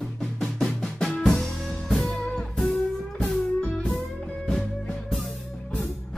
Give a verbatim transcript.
(no speech)